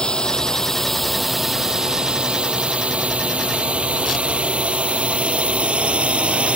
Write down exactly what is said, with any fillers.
(no speech)